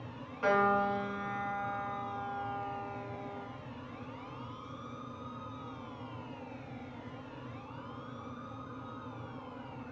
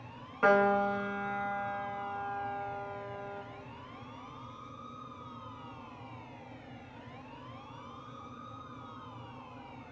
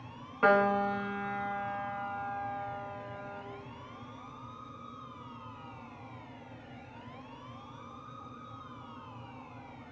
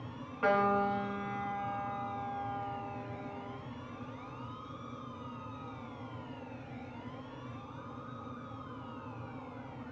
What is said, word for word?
(no speech)